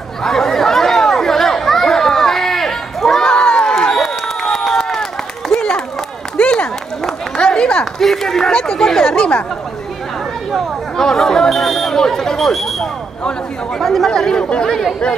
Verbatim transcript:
Dylan, Dylan, arriba. Mete golpe de arriba. No, no, no, no, no, no, no, no, no, no, no, no, no, no, no, no, no, no, no, no, no, no, no, no, no, no, no, no, no,